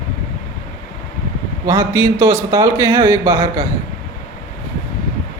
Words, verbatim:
वहाँ तीन तो अस्पताल के हैं और एक बाहर का है।